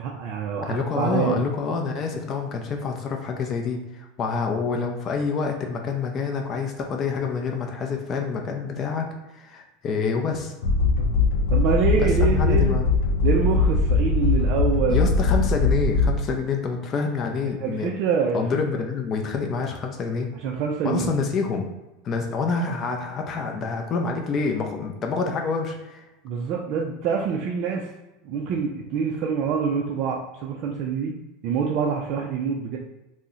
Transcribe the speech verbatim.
قال لكم حكم اه قال عليه. لكم اه انا اسف طبعا، ما كانش ينفع اتصرف في حاجه زي دي. وع- ولو في اي وقت المكان مكانك، وعايز تاخد اي حاجه من غير ما تحاسب، فاهم المكان بتاعك. إيه وبس. طب ما ليه بس اهم ليه حاجه ليه تبقى. ليه المخ الصعيدي من يا الأول؟ اسطى خمسة جنيه، خمسة جنيه، انت متفاهم يعني ايه ان الفكرة اتضرب بني ادم ويتخانق معايا عشان خمسة جنيه؟ عشان خمسة وانا اصلا جنيه ناسيهم. انا وانا هضحك ده هاكلهم عليك ليه؟ ما أخ- طب ما اخد حاجه وامشي. بالظبط. ده ده تعرف إن في ناس ممكن اتنين يتخانقوا مع بعض ويموتوا بعض بسبب الخمسة جنيه دي، يموتوا بعض حرفيا، واحد يموت بجد.